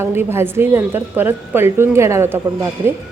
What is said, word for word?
चांगली भाजलीनंतर परत पलटून घेणार आहोत आपण भाकरी.